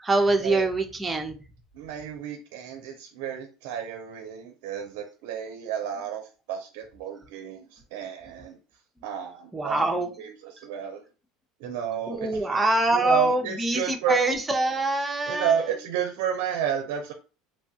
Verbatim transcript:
How was Well, your weekend? my weekend it's very tiring because I play a lot of basketball games and um running Wow. games as well. You know, it's you know Wow, it's good busy for you know person. it's good for my health. That's